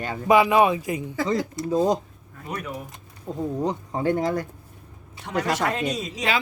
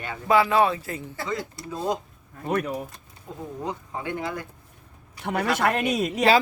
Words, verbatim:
บ้านนอกจริงเฮ้ยอินโดอินโดโอ้โหของเล่นอย่างนั้นเลยทำไมไม่ใช้ไอ้นี่เรียก